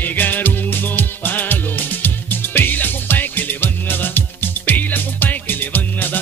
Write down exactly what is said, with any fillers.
pegar unos palos. Pila, compadre, que le van a dar. Pila, compadre, que le van a dar.